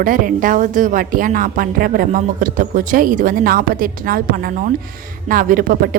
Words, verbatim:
ரெண்டாவது வாட்டியாக நான் பண்ணுற பிரம்ம முகூர்த்த பூஜை. இது வந்து நாற்பத்தெட்டு நாள் பண்ணணும்னு நான் விருப்பப்பட்டு